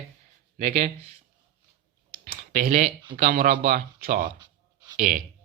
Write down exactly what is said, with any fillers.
देखें पहले का मुरब्बा चार ए